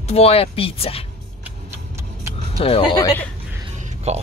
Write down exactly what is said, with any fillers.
твоя пица. Ой.